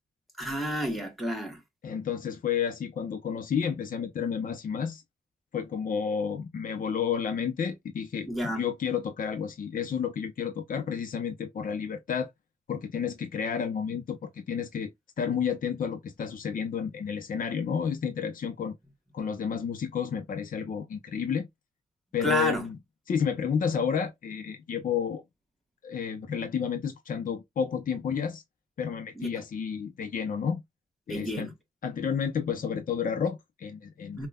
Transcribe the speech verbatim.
Ah, ya, claro. Entonces fue así cuando conocí, empecé a meterme más y más. Fue como me voló la mente y dije, Ya, yo quiero tocar algo así. Eso es lo que yo quiero tocar precisamente por la libertad, porque tienes que crear al momento, porque tienes que estar muy atento a lo que está sucediendo en, en el escenario, ¿no? Esta interacción con, con los demás músicos me parece algo increíble. Pero claro. sí, si me preguntas ahora, eh, llevo eh, relativamente escuchando poco tiempo jazz, pero me metí Ya, así de lleno, ¿no? de Este, lleno. anteriormente, pues sobre todo era rock en, en